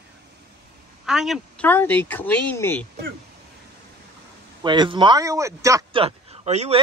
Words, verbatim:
I am dirty. Clean me. Wait, is Mario with Duck Duck? Are you in?